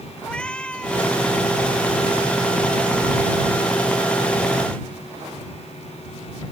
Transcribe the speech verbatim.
(no speech)